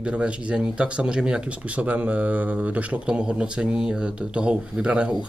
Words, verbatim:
výběrové řízení, tak samozřejmě nějakým způsobem došlo k tomu hodnocení toho vybraného